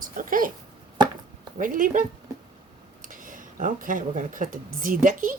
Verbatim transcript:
Okay. Ready, Libra? Okay, we're going to cut the Zideki.